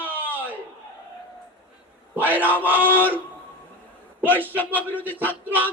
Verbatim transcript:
ভাইরা আমার, বৈষম্য বিরোধী ছাত্র